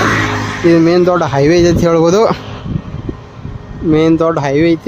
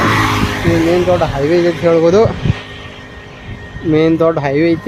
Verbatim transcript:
ಇದು ಮೇನ್ ದೊಡ್ಡ ಹೈವೇ ಐತೆ ಹೇಳ್ಬೋದು. ಮೇನ್ ದೊಡ್ಡ ಹೈವೇ ಐತಿ.